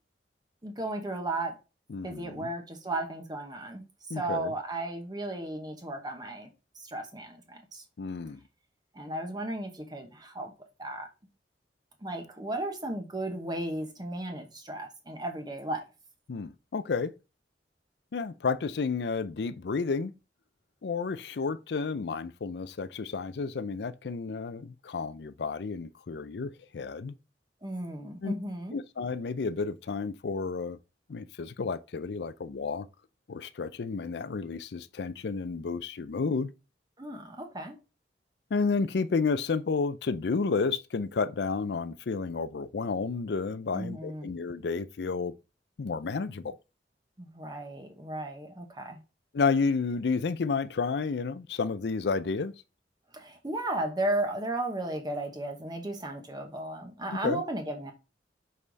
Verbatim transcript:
going through a lot, busy at Mhm. work, just a lot of things going on. So Okay. I really need to work on my stress management. Mm. And I was wondering if you could help with that. Like, what are some good ways to manage stress in everyday life? Hmm. Okay. Yeah. Practicing uh, deep breathing or short uh, mindfulness exercises. I mean, that can uh, calm your body and clear your head. Mm, And hmm. setting aside maybe a bit of time for, uh, I mean, physical activity like a walk or stretching. I mean, that releases tension and boosts your mood. Oh, okay. And then keeping a simple to do list can cut down on feeling overwhelmed uh, by Hmm. making your day feel more manageable. Right, right. Okay. Now, you do you think you might try, you know, some of these ideas? Yeah, they're they're all really good ideas and they do sound doable. Um, I, I'm Okay. open to giving it.